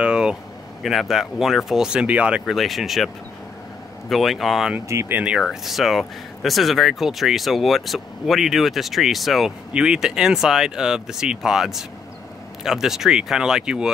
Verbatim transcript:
So you're gonna have that wonderful symbiotic relationship going on deep in the earth. So this is a very cool tree. So what so what do you do with this tree? So you eat the inside of the seed pods of this tree, kind of like you would